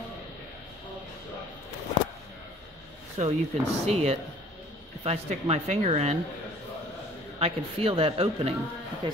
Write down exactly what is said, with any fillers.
So you can see it. If I stick my finger in, I can feel that opening. Okay.